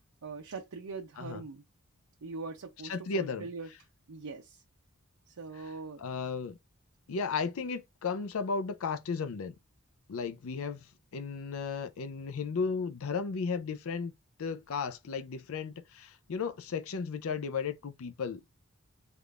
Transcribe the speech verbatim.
uh, Kshatriya Uh-huh. Dharm. You are supposed to Kshatriya fulfill Dharma. your. Yes. So, Uh, yeah, I think it comes about the casteism then. Like we have in uh, in Hindu Dharam, we have different uh, caste, like different, you know, sections which are divided to people.